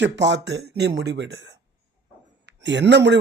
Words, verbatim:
பார்த்து நீ முடிவெடு. நீ என்ன முடிவு